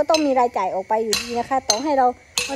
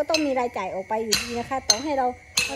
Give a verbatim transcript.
ก็ต้องมีรายจ่ายออกไปอยู่ดีนะคะต่อให้เรา